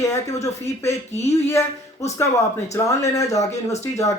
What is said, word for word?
है कि वो जो फ़ी पे की हुई है उसका वो आपने चलान लेना है, जाके यूनिवर्सिटी जाके